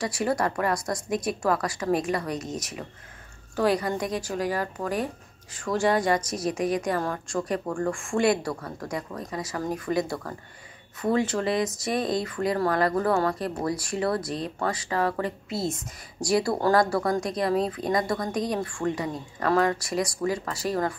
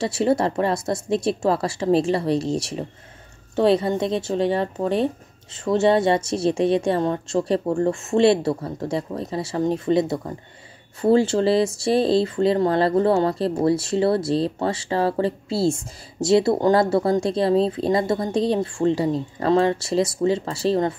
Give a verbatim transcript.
রোদটা ছিল, তারপরে আস্তে আস্তে দেখছি একটু আকাশটা মেঘলা হয়ে গিয়েছিল। তো এখান থেকে চলে যাওয়ার পরে সোজা যাচ্ছি, যেতে যেতে আমার চোখে পড়লো ফুলের দোকান। তো দেখো এখানে সামনে ফুলের দোকান, ফুল চলে এসছে। এই ফুলের মালাগুলো আমাকে বলছিল যে পাঁচ টাকা করে পিস, যেহেতু ওনার দোকান থেকে আমি এনার দোকান থেকেই আমি ফুলটা নিই, আমার ছেলের স্কুলের পাশেই ওনার